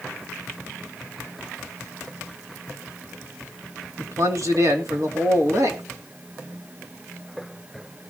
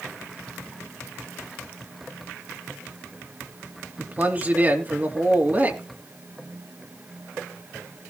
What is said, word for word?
You plunged it in for the whole length.